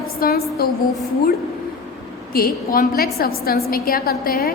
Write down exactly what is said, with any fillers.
substance, तो वो food के कॉम्प्लेक्स सब्सटेंस में क्या करते हैं,